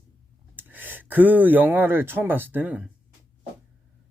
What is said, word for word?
그 영화를 처음 봤을 때는